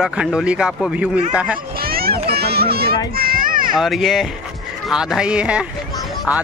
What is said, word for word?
खंडोली का आपको व्यू मिलता है और ये आधा ही है।